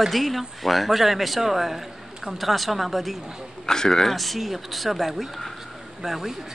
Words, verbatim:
Body, là. Ouais. Moi, j'aurais aimé ça euh, comme transforme en body. Ah, c'est vrai? En cire, tout ça, ben oui. Ben oui.